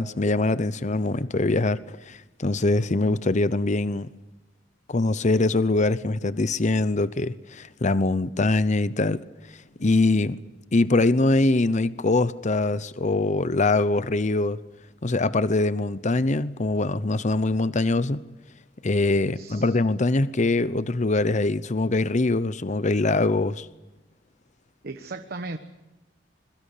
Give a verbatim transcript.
me llama la atención al momento de viajar. Entonces sí me gustaría también conocer esos lugares que me estás diciendo, que la montaña y tal. Y, y por ahí no hay, no hay costas o lagos, ríos. No sé, aparte de montaña, como bueno, es una zona muy montañosa. Eh, aparte de montañas, ¿qué otros lugares hay? Supongo que hay ríos, supongo que hay lagos. Exactamente.